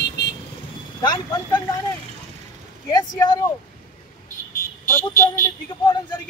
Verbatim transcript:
దాని ఫలితంగానే కేసీఆర్ ప్రభుత్వం నుండి దిగిపోవడం జరిగింది.